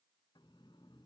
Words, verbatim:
(no speech)